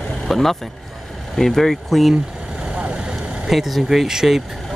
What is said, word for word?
but nothing. I mean, very clean. Paint is in great shape.